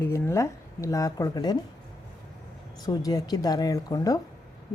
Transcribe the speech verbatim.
ಈಗಿನೆಲ್ಲ ಇಲ್ಲ ಹಾಕೊಳಗಡೆ ಸೂಜಿ ಹಾಕಿ ದಾರ ಎಳ್ಕೊಂಡು